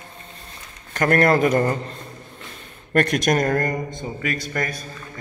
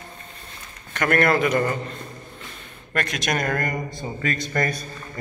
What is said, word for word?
Coming out to the, the kitchen area, so big space.